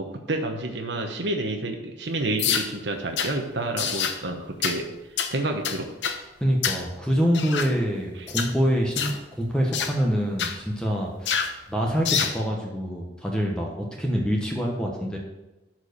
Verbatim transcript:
어, 그때 당시지만 시민의식, 시민의식이 진짜 잘 되어있다라고 난 그렇게 생각이 들어. 그러니까 그 정도의 공포에, 공포에 속하면은 진짜 나 살기 바빠가지고 다들 막 어떻게든 밀치고 할 것 같은데